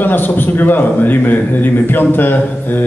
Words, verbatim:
Nas obsługiwały limy, limy piąte.